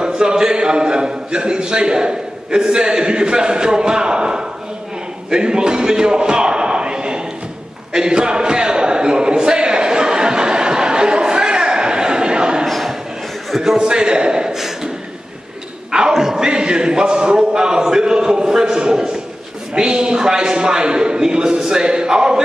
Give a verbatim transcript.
subject, I, I just need to say that. It said, if you confess with your mouth, amen, and you believe in your heart, amen, and you drive a Cadillac, no, don't say that. Don't say that. Don't say that. Our vision must grow out of biblical principles, being Christ-minded. Needless to say, our